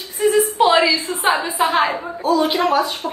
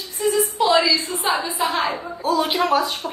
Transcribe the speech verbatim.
Preciso expor isso, sabe? Essa raiva. O Luke não gosta de Pokémon.